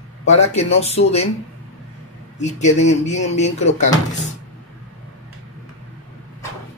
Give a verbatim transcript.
para que no suden y queden bien bien crocantes.